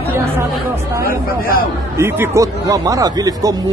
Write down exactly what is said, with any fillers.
E ficou uma maravilha, ficou muito